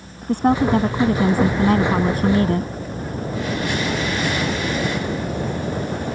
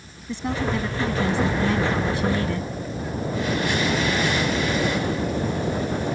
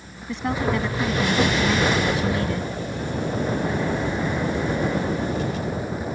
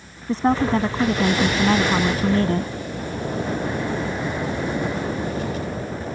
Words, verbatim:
The spell had never quite been implemented on what she needed.